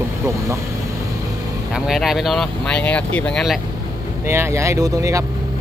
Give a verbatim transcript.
กลุ่มๆเนาะทำไงได้พี่น้องเนาะมายังไงก็คีบอย่างนั้นแหละเนี่ยอยากให้ดูตรงนี้ครับ